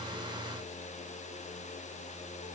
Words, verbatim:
(no speech)